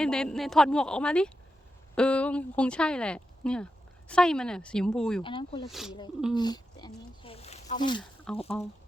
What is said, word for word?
ในในถอดหมวกออกมาดิเออคงใช่แหละเนี่ยไส้มันเนี่ยสีชมพูอยู่อันนั้นคนละสีเลยอืมแต่อันนี้ใช่เอาเอาเอา